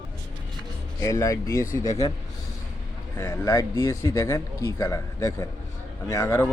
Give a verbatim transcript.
এর লাইট দিয়েছি দেখেন, হ্যাঁ লাইট দিয়েছি দেখেন কি কালার, দেখেন আমি এগারো